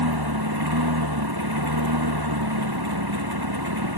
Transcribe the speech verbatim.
(no speech)